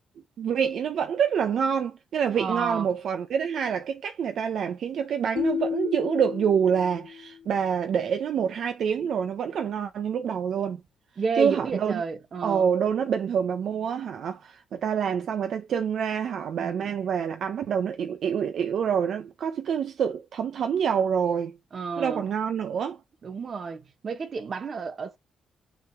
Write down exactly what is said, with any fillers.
Vị nó vẫn rất là ngon, nghĩa là vị ngon là Ờ. một phần, cái thứ hai là cái cách người ta làm khiến cho cái bánh nó vẫn giữ được dù là bà để nó một hai tiếng rồi nó vẫn còn ngon như lúc đầu luôn. Ghê Chứ dữ họ vậy đô trời! Ờ. ồ, donut bình thường bà mua á hả, người ta làm xong người ta trưng ra họ bà mang về là ăn bắt đầu nó ỉu, ỉu, ỉu, ỉu rồi nó có cái sự thấm thấm dầu rồi, nó đâu Ờ. còn ngon nữa. Đúng rồi, mấy cái tiệm bánh ở ở